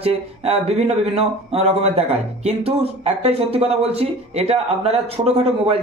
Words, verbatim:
বিভিন্ন বিভিন্ন রকমের দেখায়, কিন্তু একটাই সত্যি কথা বলছি, এটা আপনারা ছোটোখাটো মোবাইল